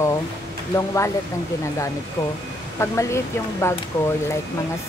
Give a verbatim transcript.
long wallet ang ginagamit ko. Pag maliit yung bag ko, like mga